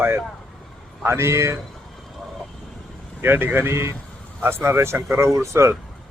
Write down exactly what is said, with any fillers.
बाहेर आणि या ठिकाणी असणारे शंकरराव उरसळ